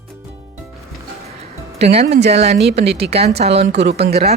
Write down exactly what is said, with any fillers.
Dengan menjalani pendidikan calon guru penggerak